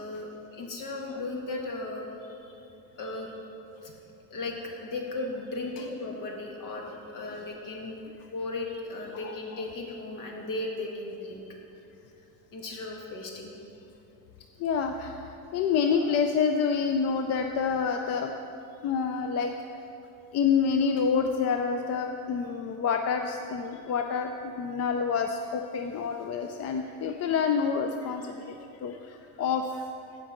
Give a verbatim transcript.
uh, instead of doing that, uh, uh, like they could drink it properly, or uh, they can pour it, uh, they can take it home and there they can drink instead of wasting. Yeah, in many places we know that the the uh, like in many roads there was the um, water water null was open always, and people are no responsibility to off